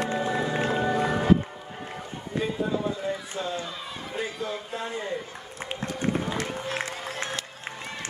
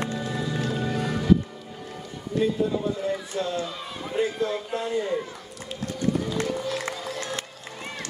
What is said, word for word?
Minuto nummer drie, Rico Kanye.